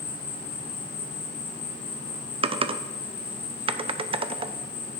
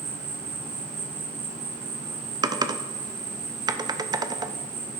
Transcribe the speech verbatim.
(no speech)